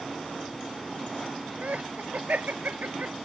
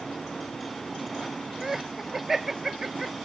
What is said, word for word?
(no speech)